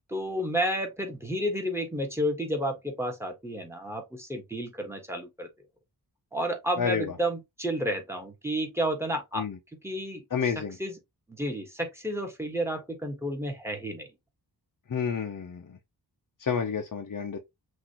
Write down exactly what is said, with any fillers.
तो मैं फिर धीरे-धीरे वो एक मैच्योरिटी जब आपके पास आती है ना, आप उससे डील करना चालू करते हो। और अब मैं अरे वाह! एकदम चिल रहता हूँ कि क्या होता है ना अ, हुँ, क्योंकि अमेज़िंग। सक्सेस जी, जी, सक्सेस और फेलियर आपके कंट्रोल में है ही नहीं। हुँ, समझ गया, समझ गया, अंडर